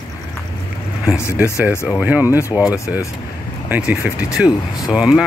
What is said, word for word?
So this says over here on this wall, it says nineteen fifty-two. So I'm not